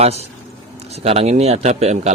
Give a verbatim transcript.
Sekarang ini ada P M K